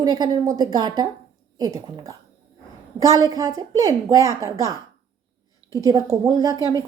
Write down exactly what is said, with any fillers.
এখানের মধ্যে গাটা, এই দেখুন গা, গা লেখা আছে প্লেন গয়াকার গা, কিন্তু এবার কোমল গাকে আমি